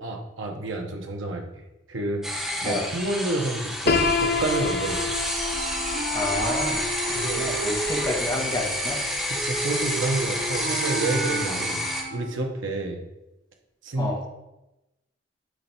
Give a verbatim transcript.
아, 아 미안 좀 정정할게. 그 내가 한번도 곡간을 못 아, 오케이까지 하는 게 아니구나? 그치, 그것도 그런 거 같아. 우리 집 앞에 진... 어.